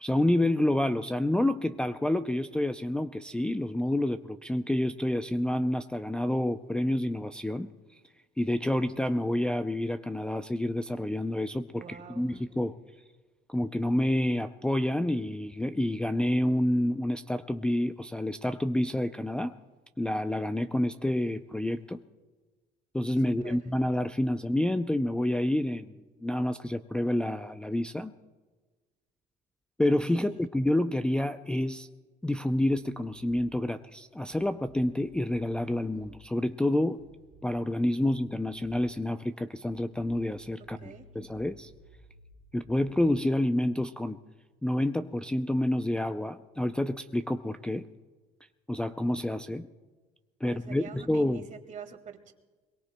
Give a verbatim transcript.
pues a un nivel global, o sea, no lo que tal cual lo que yo estoy haciendo, aunque sí, los módulos de producción que yo estoy haciendo han hasta ganado premios de innovación. Y de hecho ahorita me voy a vivir a Canadá a seguir desarrollando eso porque aquí en Wow. México como que no me apoyan y, y gané un, un Startup Visa, o sea, el Startup Visa de Canadá, la, la gané con este proyecto. Entonces me, me Súper. van a dar financiamiento y me voy a ir en nada más que se apruebe la, la visa. Pero fíjate que yo lo que haría es difundir este conocimiento gratis, hacer la patente y regalarla al mundo, sobre todo para organismos internacionales en África que están tratando de hacer Ok. carne, ¿sabes? El poder producir alimentos con noventa por ciento menos de agua, ahorita te explico por qué, o sea, cómo se hace, pero Sería una eso, iniciativa súper chévere.